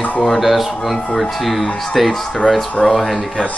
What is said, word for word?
For dash one forty-two states the rights for all handicapped